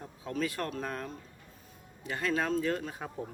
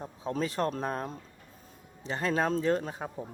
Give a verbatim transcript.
ครับเขาไม่ชอบน้ำอย่าให้น้ำเยอะนะครับผม